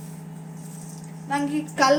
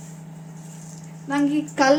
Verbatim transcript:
ನಂಗೆ ಈ ಕಲ್